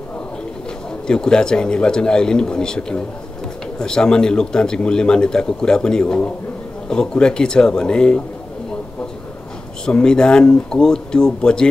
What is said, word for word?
त्यो कुरा चाहिँ निर्वाचन आयोगले नै भनिसक्यो। सामान्य लोकतान्त्रिक मूल्य मान्यताको कुरा पनि हो। अब कुरा के छ भने संविधानको त्यो बजेट